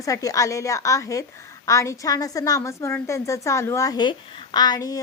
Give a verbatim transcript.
साठी आलेल्या आहेत आणि छान असं नामस्मरण त्यांचं चालू आहे आणि